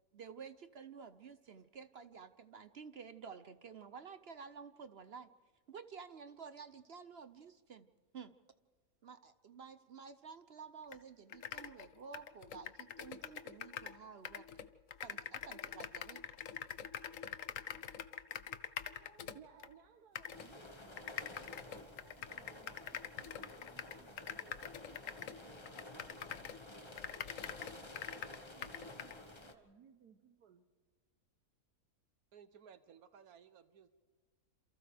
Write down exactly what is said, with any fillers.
the way she can do abusing ke ko ya ke banting ke dol ke ke ma wala ke ga long food wala gut yan yan go real di cha lu abusing hmm my my my friend clubber was a jadi ten week oh ko ga chi ten tin ku ni ku ha work pan pan chi ga jare Yeah, Nyango, abusing people. Intimate and Bakaya abuse